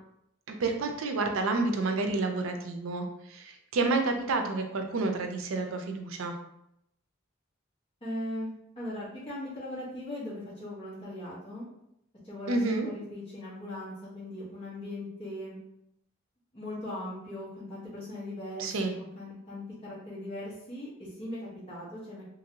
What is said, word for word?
Per quanto riguarda l'ambito magari lavorativo, ti è mai capitato che qualcuno tradisse la tua fiducia? Ehm, allora, più che ambito lavorativo è dove facevo volontariato, facevo la Mh-mh. soccorritrice in ambulanza, quindi un ambiente molto ampio, con tante persone diverse, Sì. con can tanti caratteri diversi e sì, mi è capitato, cioè m'è